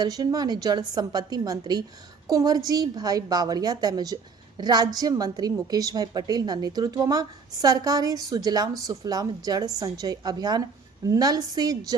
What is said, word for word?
દર્શનમાં અને જળ સંપત્તિ મંત્રી કુંવરજીભાઈ બાવળિયા તેમજ રાજ્ય મંત્રી મુકેશભાઈ પટેલના નેતૃત્વમાં સરકારે સુજલામ સુફલામ જળ સંચય અભિયાન નલ સે